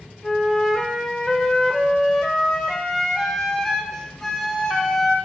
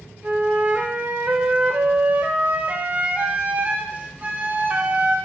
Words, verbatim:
(no speech)